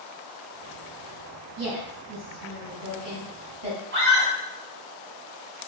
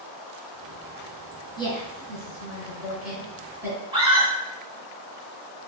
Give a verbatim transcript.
Yeah, this is more broken, but